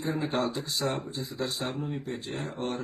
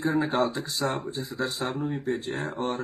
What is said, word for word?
ਨਿਕਾਲ ਤੱਕ ਸਾਹਿਬ ਜਥੇਦਾਰ ਸਾਹਿਬ ਨੂੰ ਵੀ ਭੇਜਿਆ ਔਰ